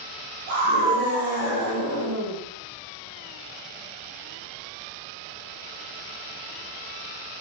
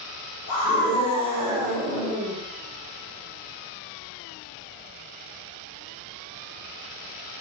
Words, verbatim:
(no speech)